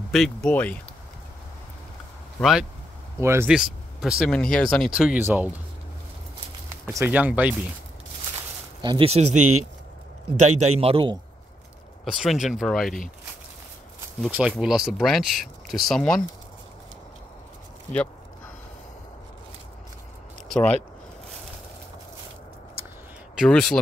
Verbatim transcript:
big boy, right? Whereas this persimmon here is only two years old. It's a young baby. And this is the Day-Day Maru, astringent variety. Looks like we lost a branch to someone. Yep. It's all right. Jerusalem